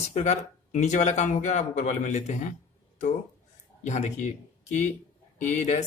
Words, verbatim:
इसी प्रकार नीचे वाला काम हो गया, आप ऊपर वाले में लेते हैं तो यहाँ देखिए कि ए डैश